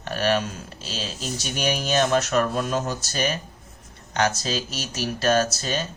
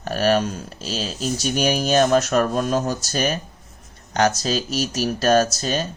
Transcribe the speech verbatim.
ইঞ্জিনিয়ারিংয়ে আমার সর্বর্ণ হচ্ছে আছে ই তিনটা আছে,